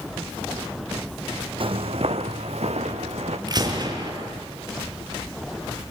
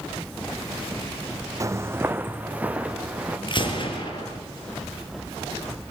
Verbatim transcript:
(no speech)